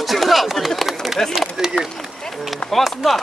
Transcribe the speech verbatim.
고맙습니다.